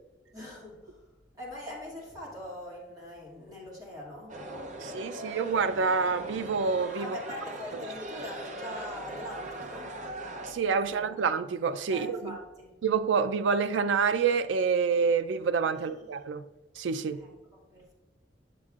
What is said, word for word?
Hai mai, hai mai surfato in- in- nell'oceano? Sì, sì, io guarda, vivo, vivo. Vabbè, a parte Forteventura è già Atlantico. Sì, è Oceano Atlantico, Eh, sì. Io infatti. Vivo, qua- vivo alle Canarie e vivo davanti Mm, all'oceano. Sì, sì. ecco, perfetto.